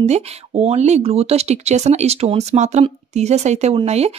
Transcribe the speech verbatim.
Only గ్లూతో stick చేసిన ఈ stones మాత్రం తీసేసి అయితే ఉన్నాయి.